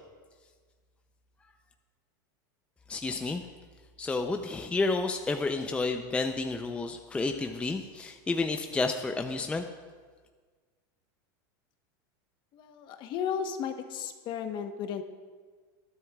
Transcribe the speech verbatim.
Excuse me. So, would heroes ever enjoy bending rules creatively, even if just for amusement? Well, heroes might experiment with it